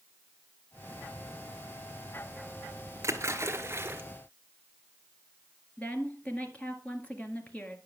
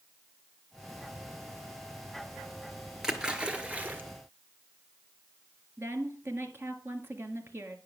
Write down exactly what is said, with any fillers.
Then the nightcap once again appeared.